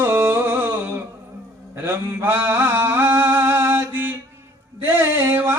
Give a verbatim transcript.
रंभादि देवा